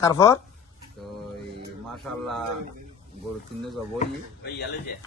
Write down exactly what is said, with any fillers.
তারপর তো মাশাআল্লাহ গরু তিনটে জবই